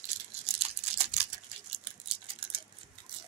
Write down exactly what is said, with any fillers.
(no speech)